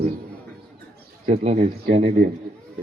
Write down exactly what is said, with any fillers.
જેટલા કેનેડિયન